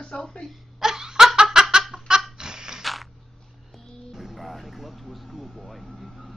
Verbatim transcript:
A selfie? Make love to a schoolboy.